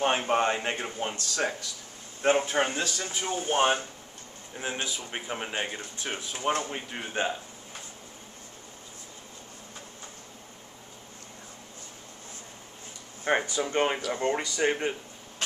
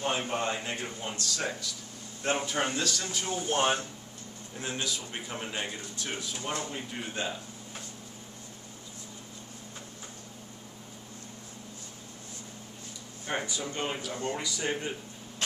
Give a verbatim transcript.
multiplying by negative one-sixth. That'll turn this into a one, and then this will become a negative two. So why don't we do that? All right, so I'm going, I've already saved it.